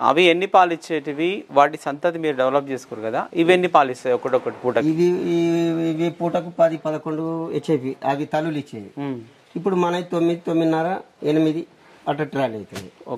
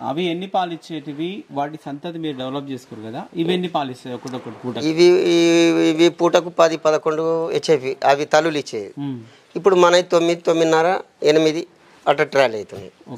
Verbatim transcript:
అవి ఎన్ని పాలు ఇచ్చేటివి వాటి సంతతి మీరు డెవలప్ చేసుకోరు కదా ఇవి ఎన్ని పాలు ఇస్తాయి ఒకటొకటి పూట ఇవి ఇవి పూటకు పది పదకొండు ఇచ్చేవి అవి తల్లులు ఇచ్చేవి ఇప్పుడు మన తొమ్మిది తొమ్మిదిన్నర ఎనిమిది అట్లా ట్రాల్ అవుతుంది